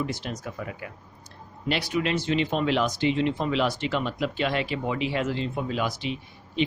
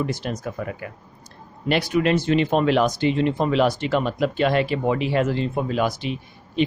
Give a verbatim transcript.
Distance का फ़र्क है। Next students, uniform velocity. Uniform velocity का मतलब क्या है कि body has a uniform velocity